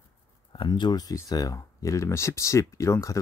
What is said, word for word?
안 좋을 수 있어요. 예를 들면 십 십 이런 카드가